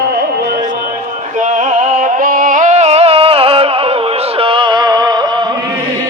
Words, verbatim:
(no speech)